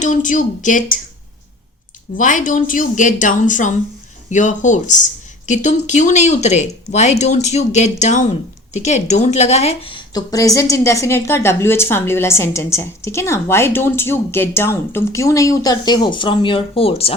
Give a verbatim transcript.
don't you get why don't you get down from your horse, कि तुम क्यों नहीं उतरे, why don't you get down, ठीक है, don't लगा है तो प्रेजेंट इंडेफिनिट का डब्ल्यू एच फैमिली वाला सेंटेंस है, ठीक है ना, why don't you get down, तुम क्यों नहीं उतरते हो from your horse,